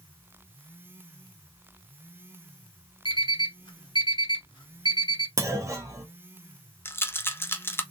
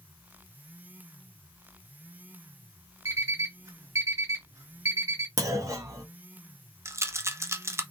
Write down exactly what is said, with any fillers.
(no speech)